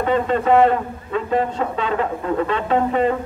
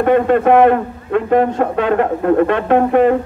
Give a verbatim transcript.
বলতে চাই এই বর্ধনকে